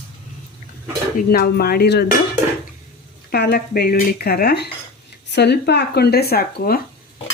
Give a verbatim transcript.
ಈಗ ನಾವು ಮಾಡಿರೋದು ಪಾಲಕ್ ಬೆಳ್ಳುಳ್ಳಿ ಖಾರ ಸ್ವಲ್ಪ ಹಾಕ್ಕೊಂಡ್ರೆ ಸಾಕು.